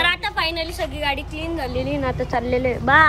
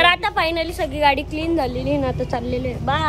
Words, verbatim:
आता फायनली सगळी गाडी क्लीन झालेली ना, आता चाललेले बाय.